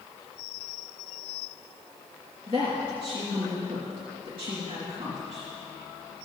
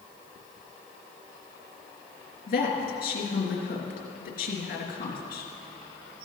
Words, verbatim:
That she humbly hoped that she had accomplished.